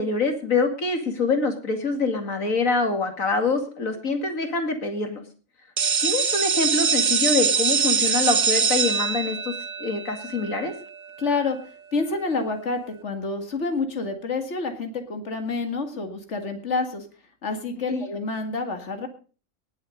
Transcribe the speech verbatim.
Exteriores, veo que si suben los precios de la madera o acabados, los clientes dejan de pedirlos. ¿Tienes un ejemplo sencillo de cómo funciona la oferta y demanda en estos eh, casos similares? Claro, piensa en el aguacate. Cuando sube mucho de precio, la gente compra menos o busca reemplazos, así que la Sí. demanda baja rápido.